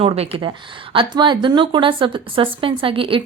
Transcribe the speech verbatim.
ನೋಡಬೇಕಿದೆ, ಅಥವಾ ಇದನ್ನು ಕೂಡ ಸಸ್ಪೆನ್ಸ್ ಆಗಿ